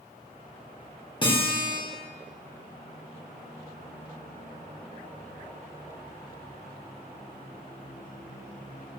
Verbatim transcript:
(no speech)